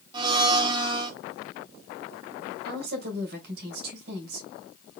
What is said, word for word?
Alice at the Louvre contains two things.